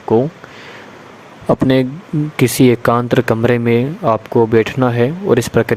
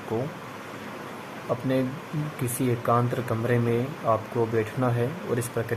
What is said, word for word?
को अपने किसी एकांत कमरे में आपको बैठना है और इस प्रकार